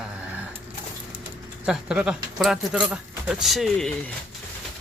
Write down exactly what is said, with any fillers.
자, 들어가. 보라한테 들어가. 그렇지.